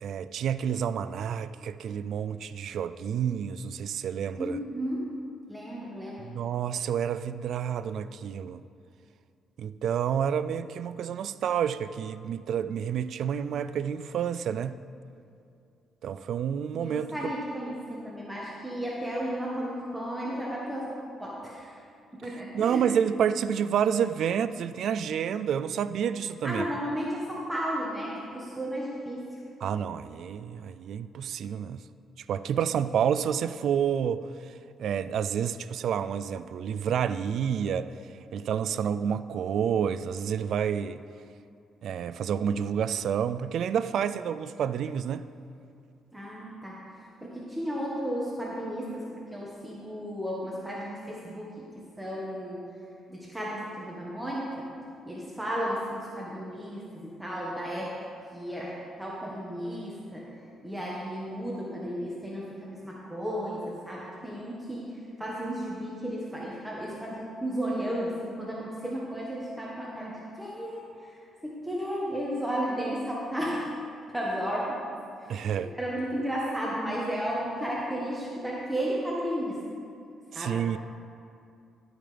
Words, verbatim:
É, tinha aqueles almanac, aquele monte de joguinhos, não sei se você lembra. Uhum. Lembro, lembro. Nossa, eu era vidrado naquilo. Então era meio que uma coisa nostálgica que me, tra- me remetia a uma, uma época de infância, né? Então foi um Eu momento que gostaria de eu... conhecer também, mas acho que até eu ir numa Comic Con ele já bateu as botas. Não, mas ele participa de vários eventos, ele tem agenda. Eu não sabia disso Ah, mas também. normalmente é São Paulo, né? Que pro sul é mais difícil. Ah, não, aí, aí é impossível mesmo. Tipo, aqui pra São Paulo, se você for, é, às vezes, tipo, sei lá, um exemplo, livraria, ele tá lançando alguma coisa, às vezes ele vai, é, fazer alguma divulgação, porque ele ainda faz ainda alguns quadrinhos, né? Ah, tá. Porque tinha outros quadrinistas, porque eu sigo algumas páginas no Facebook que são dedicadas à Turma da Mônica, e eles falam assim dos quadrinistas e tal, da época que era tal quadrinista, e aí muda o quadrinista e não fica a mesma coisa, sabe? Que tem um que fazia uns gibi que eles, fa- ele ficava- eles faziam com uns olhão, assim, quando acontecia uma coisa, eles ficavam com a cara de quê? Você quer? E os olhos deles saltavam para as órbitas. Era muito engraçado, mas é algo característico daquele quadrinista, sabe? Sim,